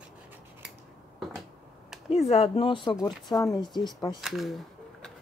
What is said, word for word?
И заодно с огурцами здесь посею.